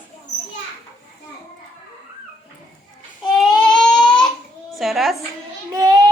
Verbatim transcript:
સરસ.